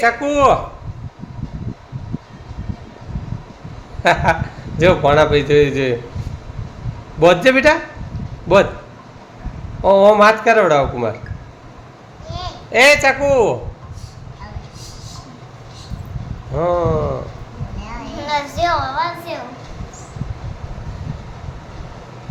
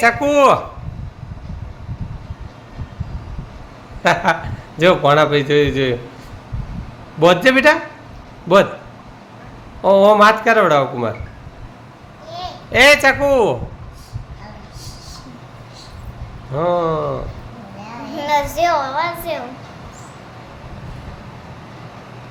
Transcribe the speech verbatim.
કાકુ જો કોણા ભાઈ જોયું જોયું બોધ છે બેટા બોધ ઓ ઓ માત કરાવડાવો કુમાર એ ચાકુ હા